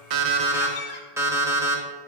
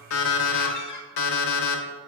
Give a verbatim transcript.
(no speech)